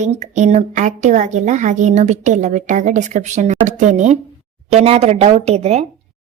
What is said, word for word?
Link ಇನ್ನು active ಆಗಿಲ್ಲ, ಹಾಗೆ ಇನ್ನು ಬಿಟ್ಟಿಲ್ಲ. ಬಿಟ್ಟಾಗ ಡಿಸ್ಕ್ರಿಪ್ಷನ್ ಕೊಡ್ತೀನಿ. ಏನಾದ್ರೂ ಡೌಟ್ ಇದ್ರೆ